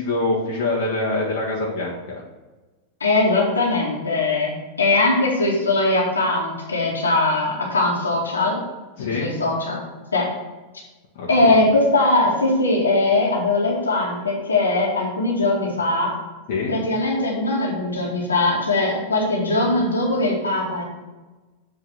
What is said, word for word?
sito ufficiale del- della Casa Bianca. Eh, Esattamente. E anche sui suoi account, che c'ha account social, sui Sì? social. Sì. Ok. E questa, sì, sì, e avevo letto anche che alcuni giorni fa, Sì? praticamente non alcuni giorni fa, cioè qualche giorno dopo che il Papa